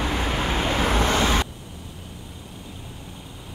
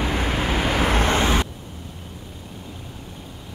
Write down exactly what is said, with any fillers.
(no speech)